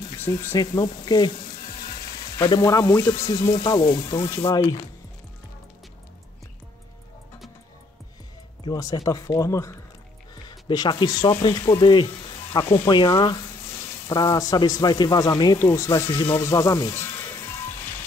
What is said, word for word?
cem por cento não, porque vai demorar muito, eu preciso montar logo. Então a gente vai, de uma certa forma, deixar aqui só pra gente poder acompanhar, pra saber se vai ter vazamento ou se vai surgir novos vazamentos.